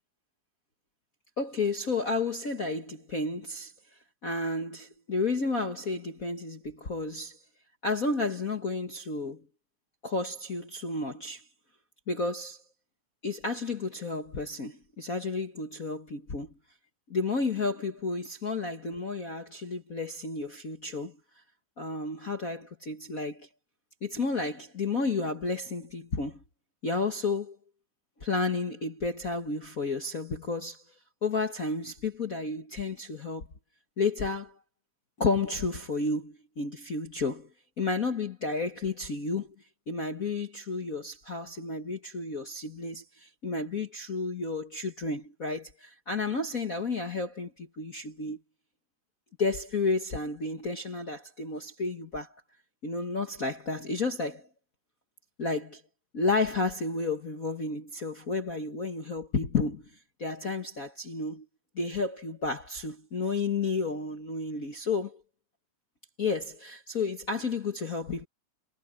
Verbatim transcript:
Okay, so I will say that it depends. And the reason why I would say it depends is because as long as it's not going to cost you too much, because it's actually good to help person. It's actually good to help people. The more you help people, it's more like the more you're actually blessing your future. Um, how do I put it? Like it's more like the more you are blessing people, you're also planning a better way for yourself because over times people that you tend to help later come true for you in the future. It might not be directly to you, it might be through your spouse, it might be through your siblings, it might be through your children, right? And I'm not saying that when you're helping people, you should be desperate and be intentional that they must pay you back. You know, not like that. It's just like like life has a way of evolving itself whereby you when you help people there are times that you know they help you back too knowingly or unknowingly so yes so it's actually good to help people